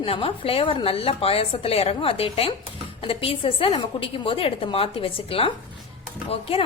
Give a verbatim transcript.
நம்ம ஃப்ளேவர் நல்ல பாயாசத்துல இறங்கும். அதே டைம் அந்த பீசஸை நம்ம குடிக்கும் போது எடுத்து மாத்தி வச்சுக்கலாம். ஓகே.